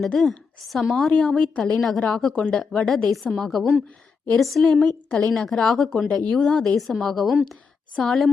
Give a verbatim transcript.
சமாரியாவை தலைநகராக கொண்ட வட தேசமாகவும் எருசலேமை தலைநகராக கொண்ட யூதா தேசமாகவும் சாலமோன்